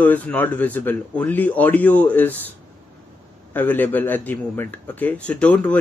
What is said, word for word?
is not visible, only audio is available at the moment. Okay, so don't worry.